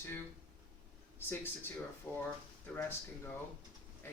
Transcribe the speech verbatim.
two, six to two or four, the rest can go.